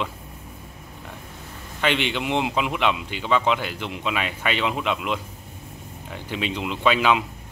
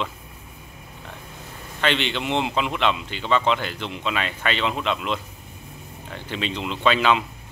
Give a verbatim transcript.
Đấy. Thay vì cái mua một con hút ẩm thì các bác có thể dùng con này thay cho con hút ẩm luôn. Đấy. Thì mình dùng được quanh năm